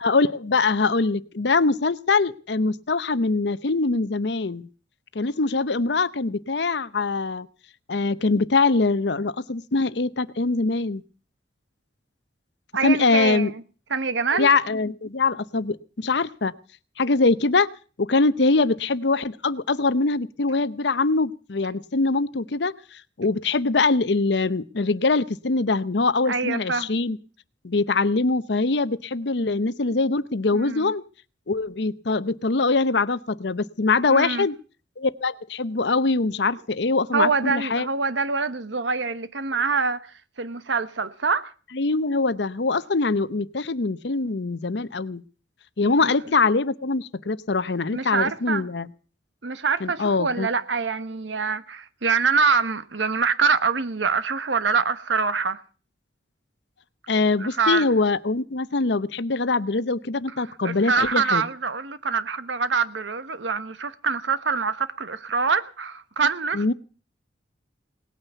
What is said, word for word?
هاقول لِك بقى، هاقول لِك، ده مسلسل آآ مستوحى من فيلم من زمان، كان اسمه شباب امرأة، كان بتاع آآ كان بتاع ال الر الرقاصة دي اسمها إيه، بتاعة أيام زمان. سامي أيًا آمم كان، سامية جمال؟ ربيعة آآ ربيعة القصب مش عارفة، حاجة زي كده، وكانت هي بتحب واحد أج أصغر منها بكتير وهي كبيرة عنه ف يعني في سِن مامته وكده، وبتحب بقى ال ال الرجالة اللي في السِن ده، إن هو أول سِن أيوه فاهمة. العشرين بيتعلموا، فهي بتحب ال الناس اللي زي دول بتتجوزهم، إمم. وبيط بيتطلقوا يعني بعدها بفترة، بس ما عدا واحد إمم. هي بقى بتحبه أوي ومش عارفة إيه، واقفة معاه هو في ده كل ال حاجة. هو ده الولد الصغير اللي كان معاها في المسلسل، صح؟ أيوه هو ده، هو أصلًا يعني متاخد من فيلم من زمان أوي، هي ماما قالت لي إمم. عليه بس أنا مش فاكراه بصراحة، يعني قالت لي مش على اسم عارفة ال مش عارفة كان أشوفه آه، كان والّا لأ، يعني يعني أنا م يعني محتارة أوي أشوفه والّا لأ الصراحة. آآ مش بُصّي، هو عارفة. هو أنتِ مثلًا لو بتحبي غادة عبد الرازق وكده، فأنتِ هتتقبليها في أي الصراحة أنا حاجة. عايزة أقول لِك أنا باحب غادة عبد الرازق، يعني شُفت مسلسل ما سبق الإصرار، كان مش إمم.